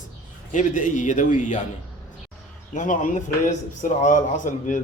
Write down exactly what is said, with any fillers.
هي بدائية يدوية يعني. نحن عم نفرز بسرعة العسل